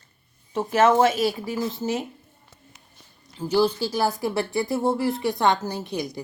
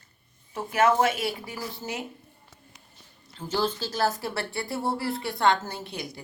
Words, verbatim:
तो क्या हुआ, एक दिन उसने जो उसके क्लास के बच्चे थे वो भी उसके साथ नहीं खेलते